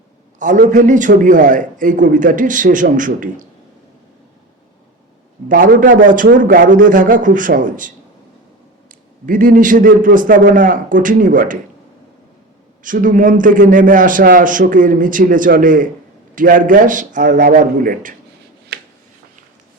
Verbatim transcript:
আলো ফেলি ছবি হয় এই কবিতাটির শেষ অংশটি। বারোটা বছর গারদে থাকা খুব সহজ, বিধিনিষেধের প্রস্তাবনা কঠিনই বটে। শুধু মন থেকে নেমে আসা শোকের মিছিলে চলে টিয়ার গ্যাস আর রাবার বুলেট।